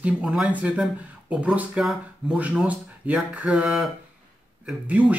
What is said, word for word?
tím online světem obrovská možnost, jak využít